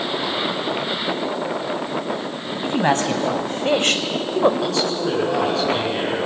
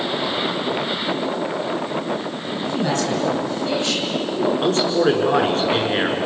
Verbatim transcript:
What are you asking for? Fish. You have unsported bodies in there.